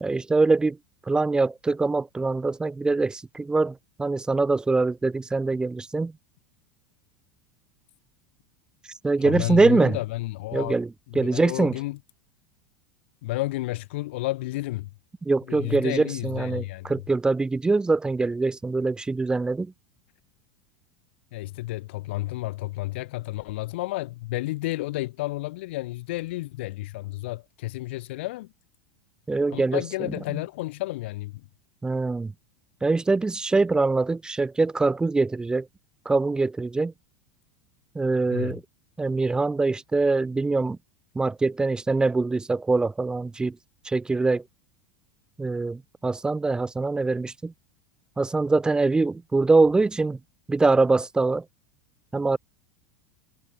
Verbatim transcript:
Ya işte öyle bir plan yaptık ama planda sanki biraz eksiklik var. Hani sana da sorarız dedik, sen de gelirsin. İşte Ya gelirsin ben değil gelirim mi? da ben Yok o gel ben o geleceksin. gün ben o gün meşgul olabilirim. Yok yok Yüzde elli geleceksin yüzde yani elli yani. kırk yılda bir gidiyoruz zaten, geleceksin, böyle bir şey düzenledik. Ya işte de toplantım var. Toplantıya katılmam lazım ama belli değil. O da iptal olabilir. Yani yüzde elli yüzde elli şu anda. Zaten kesin bir şey söylemem. Yok, yok, Ama gene gelirsin yani. detayları konuşalım yani. Hmm. Ya işte biz şey planladık. Şevket karpuz getirecek. Kavun getirecek. Ee, Hı. Emirhan da işte bilmiyorum, marketten işte ne bulduysa, kola falan, cips, çekirdek. Ee, Hasan da Hasan'a ne vermiştik? Hasan zaten evi burada olduğu için bir de arabası da var. Hem